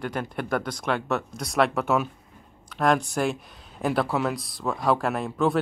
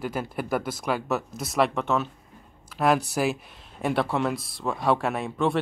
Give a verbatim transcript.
didn't hit that dislike but dislike button, and say in the comments how can I improve it.